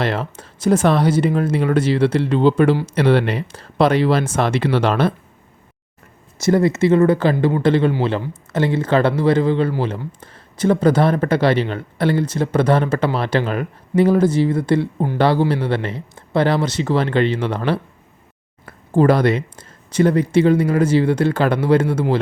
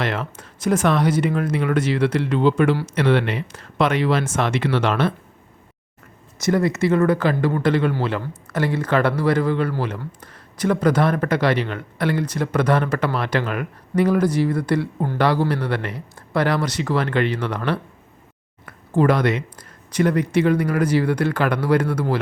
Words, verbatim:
ആയ ചില സാഹചര്യങ്ങൾ നിങ്ങളുടെ ജീവിതത്തിൽ രൂപപ്പെടും എന്ന് തന്നെ പറയുവാൻ സാധിക്കുന്നതാണ്. ചില വ്യക്തികളുടെ കണ്ടുമുട്ടലുകൾ മൂലം അല്ലെങ്കിൽ കടന്നുവരവുകൾ മൂലം ചില പ്രധാനപ്പെട്ട കാര്യങ്ങൾ അല്ലെങ്കിൽ ചില പ്രധാനപ്പെട്ട മാറ്റങ്ങൾ നിങ്ങളുടെ ജീവിതത്തിൽ ഉണ്ടാകുമെന്ന് തന്നെ പരാമർശിക്കുവാൻ കഴിയുന്നതാണ്. കൂടാതെ ചില വ്യക്തികൾ നിങ്ങളുടെ ജീവിതത്തിൽ കടന്നു വരുന്നത് മൂലം